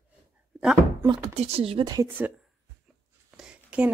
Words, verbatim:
اه ما قديتش نجبد حيت كاين